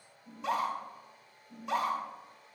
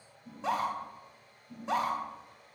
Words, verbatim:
(no speech)